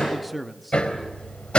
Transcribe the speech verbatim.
public servants.